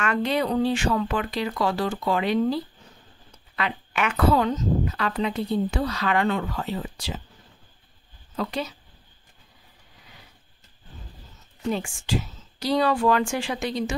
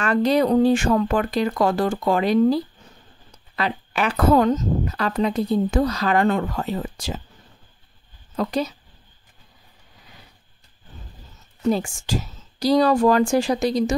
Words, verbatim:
আগে উনি সম্পর্কের কদর করেননি, আর এখন আপনাকে কিন্তু হারানোর ভয় হচ্ছে। ওকে, নেক্সট কিং অফ ওয়ান্ডসের সাথে কিন্তু